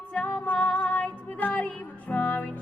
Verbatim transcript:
Tell might without even trying.